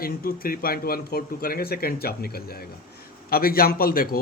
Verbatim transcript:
Into three point one four to करेंगे second चाप निकल जाएगा। अब एग्जाम्पल देखो,